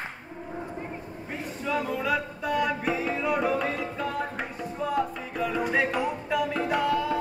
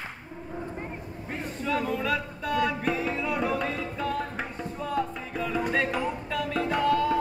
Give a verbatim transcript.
വിശ്വമുണർത്താൻ വീരൊടുനിൽക്കാൻ വിശ്വാസികളുടെ കൂട്ടമിതാ.